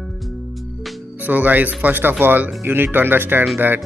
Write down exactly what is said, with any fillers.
So guys, first of all, you need to understand that